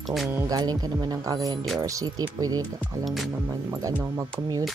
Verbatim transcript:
Kung galing ka naman ng Cagayan de Oro City, pwede ka lang naman mag, ano, mag-commute